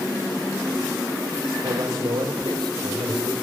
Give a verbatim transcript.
Obrigado.